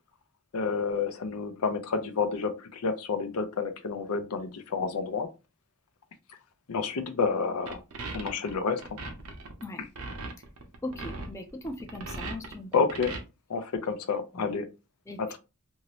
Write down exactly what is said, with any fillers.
Euh, ça nous permettra d'y voir déjà plus clair sur les dates à laquelle on va être dans les différents endroits. Et ensuite, bah, on enchaîne le reste. Hein. Ouais. Ok, bah écoute, on fait comme ça. On se tourne. Ok, on fait comme ça. Allez, Et à très